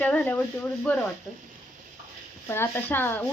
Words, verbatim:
झाल्यावरती बरं वाटतं. पण आता शा